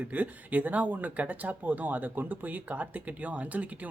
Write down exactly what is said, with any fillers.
எதனா ஒன்று கிடைச்சா போதும் அதை கொண்டு போய் கார்த்திக்கிட்டையும் அஞ்சலிக்கிட்டையும்